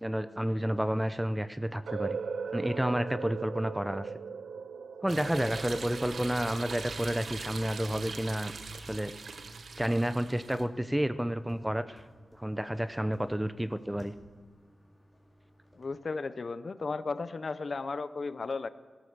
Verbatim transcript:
যেন আমি যেন বাবা-মায়ের সঙ্গে একসাথে থাকতে পারি। মানে এটাও আমার একটা পরিকল্পনা করা আছে। এখন দেখা যাক আসলে পরিকল্পনা আমরা যেটা করে রাখি সামনে আদৌ হবে কিনা আসলে জানি না। এখন চেষ্টা করতেছি এরকম এরকম করার। এখন দেখা যাক সামনে কতদূর কি করতে পারি। বুঝতে পেরেছি বন্ধু, তোমার কথা শুনে আসলে আমারও খুবই ভালো লাগে।